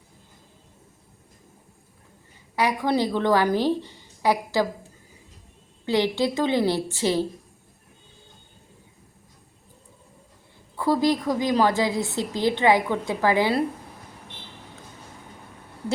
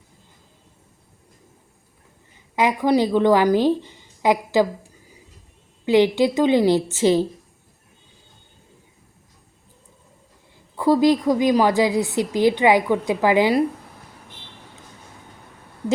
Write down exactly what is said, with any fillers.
এখন এগুলো আমি একটা প্লেটে তুলে নিচ্ছি। খুবই খুবই মজার রেসিপি, ট্রাই করতে পারেন।